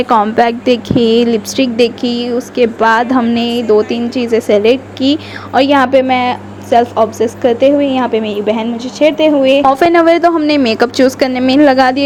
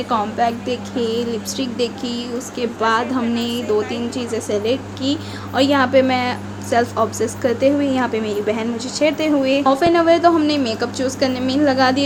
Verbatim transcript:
Compact देखी, lipstick देखी, उसके बाद हमने दो तीन चीज़ें सेलेक्ट की और यहाँ पे मैं सेल्फ ऑब्सेस करते हुए यहाँ पे मेरी बहन मुझे छेड़ते हुए हाफ एन आवर तो हमने मेकअप चूज़ करने में लगा दिया।